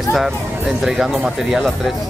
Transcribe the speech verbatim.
Estar entregando material a tres